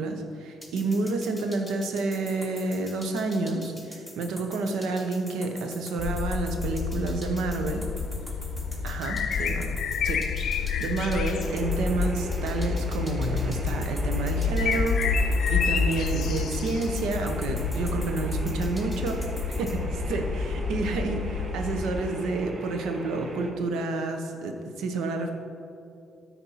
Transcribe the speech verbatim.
Y muy recientemente, hace dos años, me tocó conocer a alguien que asesoraba las películas de Marvel. Ajá, sí, sí, de Marvel en temas tales como, bueno, está el tema del género y también de ciencia, aunque yo creo que no lo escuchan mucho. este, y hay asesores de, por ejemplo, culturas, si se van a